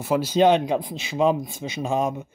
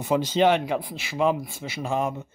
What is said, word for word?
wovon ich hier einen ganzen Schwarm inzwischen habe.